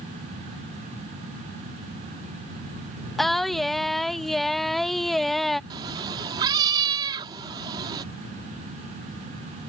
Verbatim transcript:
Oh yeah, yeah, yeah.